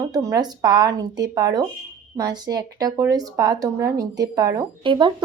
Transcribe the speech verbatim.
তোমরা স্পা নিতে পারো, মাসে একটা করে স্পা তোমরা নিতে পারো। এবার